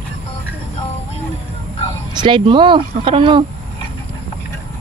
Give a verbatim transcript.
Slide mo. Nakaroon mo.